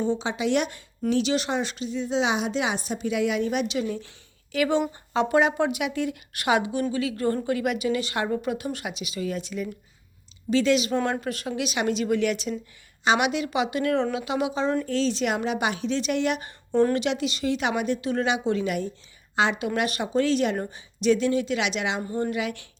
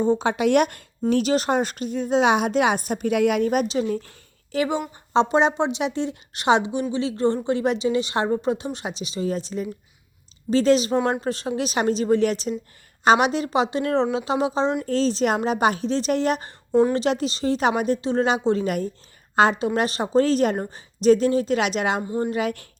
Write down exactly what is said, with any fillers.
মোহ কাটাইয়া নিজ সংস্কৃতিতে তাহাদের আস্থা ফিরাইয়া আনিবার জন্যে এবং অপরাপর জাতির সদ্গুণগুলি গ্রহণ করিবার জন্য সর্বপ্রথম সচেষ্ট হইয়াছিলেন। বিদেশ ভ্রমণ প্রসঙ্গে স্বামীজি বলিয়াছেন, আমাদের পতনের অন্যতম কারণ এই যে আমরা বাহিরে যাইয়া অন্য জাতির সহিত আমাদের তুলনা করি নাই। আর তোমরা সকলেই জানো, যেদিন হইতে রাজা রামমোহন রায়